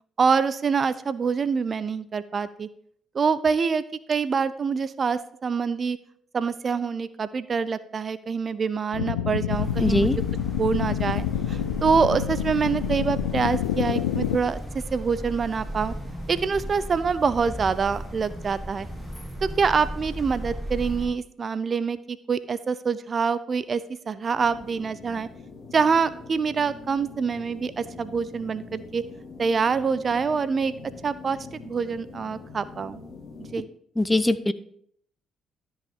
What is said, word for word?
और उससे ना अच्छा भोजन भी मैं नहीं कर पाती। तो वही है कि कई बार तो मुझे स्वास्थ्य संबंधी समस्या होने का भी डर लगता है, कहीं मैं बीमार ना पड़ जाऊँ, कहीं जी। मुझे कुछ हो ना जाए। तो सच में मैंने कई बार प्रयास किया है कि मैं थोड़ा अच्छे से भोजन बना पाऊँ, लेकिन उसमें समय बहुत ज़्यादा लग जाता है। तो क्या आप मेरी मदद करेंगी इस मामले में कि कोई ऐसा सुझाव, कोई ऐसी सलाह आप देना चाहें, जहाँ कि मेरा कम समय में भी अच्छा भोजन बन कर के तैयार हो जाए और मैं एक अच्छा पौष्टिक भोजन अ, खा पाऊँ? जी। जी, जी, बिल